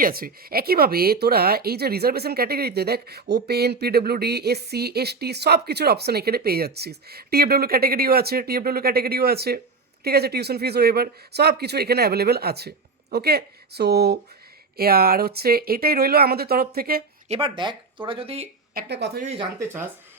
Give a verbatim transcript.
আছে। একইভাবে তোরা এই যে রিজার্ভেশন ক্যাটাগরিতে দেখ ওপেন, পিডব্লিউডি, এসসি, এসটি সব কিছুর অপশান এখানে পেয়ে যাচ্ছিস। টিএফডব্লিউ ক্যাটাগরিও আছে, টিএফডব্লিউ ক্যাটাগরিও আছে, ঠিক আছে, টিউশন ফিস ওয়েভার সব কিছু এখানে অ্যাভেলেবেল আছে। ওকে, সো আর হচ্ছে এটাই রইলো আমাদের তরফ থেকে। এবার দেখ তোরা যদি একটা কথা যদি জানতে চাস